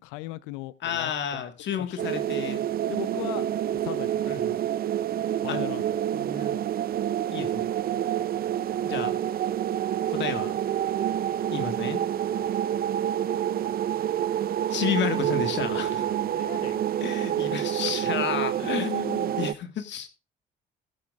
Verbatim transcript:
開幕のああ注目されて、で僕はサザエですね。あ、いいですね。じゃあ答えは言いますね。ちびまる子ちゃんでした。よっしゃー。よし。